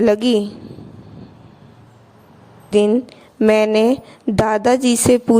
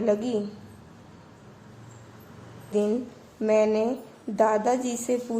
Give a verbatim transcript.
लगी। दिन मैंने दादाजी से पूछा,